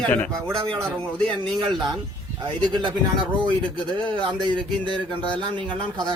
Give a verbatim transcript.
உடமையாளர் உதயன் நீங்கள் தான் இதுக்குள்ள பின்னால ரோ இருக்குது அந்த இருக்கு இந்த இருக்குன்றதெல்லாம் நீங்கள் தான் கதை